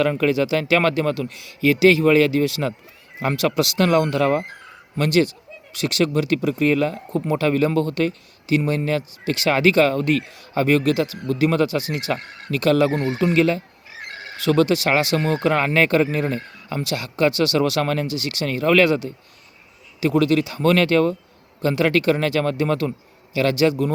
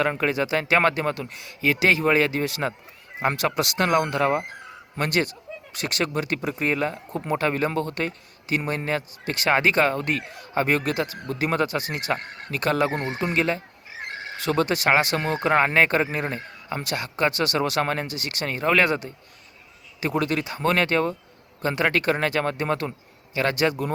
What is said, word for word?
कडे जात आहे आणि त्या माध्यमातून येत्या हिवाळी अधिवेशनात आमचा प्रश्न लावून धरावा, म्हणजेच शिक्षक भरती प्रक्रियेला खूप मोठा विलंब होते. तीन महिन्यापेक्षा अधिक अवधी अभियोग्यता बुद्धिमत्ता चाचणीचा निकाल लागून उलटून गेला आहे. सोबतच शाळा समूहीकरण अन्यायकारक निर्णय आमच्या हक्काचं सर्वसामान्यांचं शिक्षण हिरावल्या जाते, ते कुठेतरी थांबवण्यात यावं. कंत्राटी करण्याच्या माध्यमातून राज्यात गुण